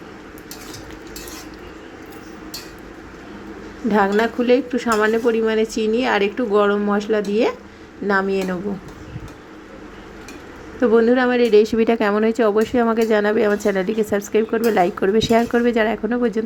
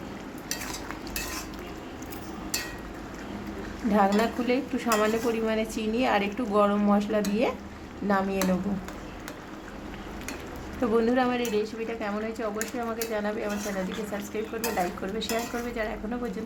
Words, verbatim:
ঢাকনা খুলে একটু সামান্য পরিমাণে চিনি আর একটু গরম মশলা দিয়ে নামিয়ে নেব। তো বন্ধুরা, আমার এই রেসিপিটা কেমন হয়েছে অবশ্যই আমাকে জানাবে। আমার চ্যানেলটিকে সাবস্ক্রাইব করবে, লাইক করবে, শেয়ার করবে যারা এখনও পর্যন্ত